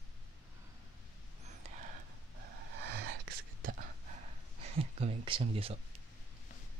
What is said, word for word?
くすぐったごめん、くしゃみ出そう。